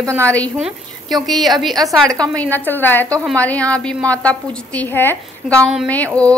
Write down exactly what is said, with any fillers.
बना रही हूँ क्योंकि अभी आषाढ़ का महीना चल रहा है तो हमारे यहाँ अभी माता पूजती है गांव में। और